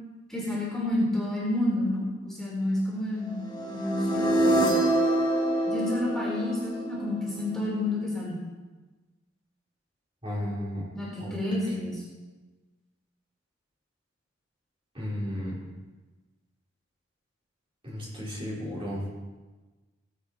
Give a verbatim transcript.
que sale como en todo el mundo, ¿no? O sea, no es como en, de un solo, de un solo país, sino como que está en todo el mundo que sale, la que crece y eso. Mm, no estoy seguro.